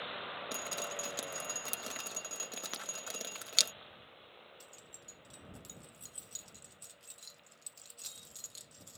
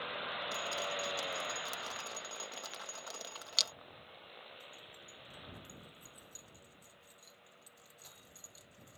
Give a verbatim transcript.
(no speech)